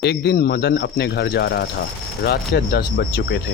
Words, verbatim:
एक दिन मदन अपने घर जा रहा था। रात के दस बज चुके थे।